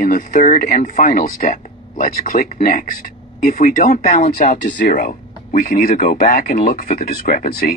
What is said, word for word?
In the third and final step, let's click Next. If we don't balance out to zero, we can either go back and look for the discrepancy